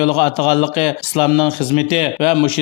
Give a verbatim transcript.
yo'liga atağanlığı İslamның xizmeti ve